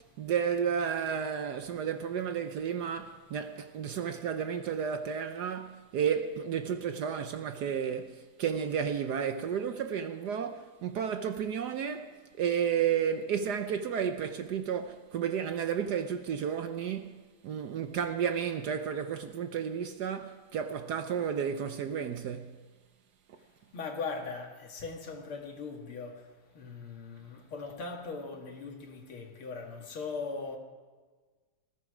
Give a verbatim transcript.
del, insomma, del problema del clima, del surriscaldamento della terra e di tutto ciò, insomma, che, che ne deriva. Ecco, volevo capire un po', un po' la tua opinione e, e se anche tu hai percepito, come dire, nella vita di tutti i giorni un, un cambiamento, ecco, da questo punto di vista che ha portato delle conseguenze. Ma guarda, senza ombra di dubbio, mh, ho notato negli ultimi tempi, ora non so